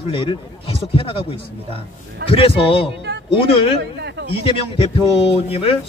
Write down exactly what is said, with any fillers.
플레이를 계속 해나가고 있습니다. 그래서 오늘 이재명 대표님을